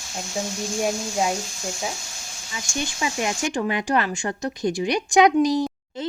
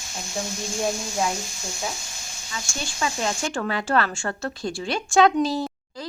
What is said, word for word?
একদম বিরিয়ানি রাইস যেটা। আর শেষ পাতে আছে টমেটো আমসত্ত্ব খেজুরের চাটনি। এই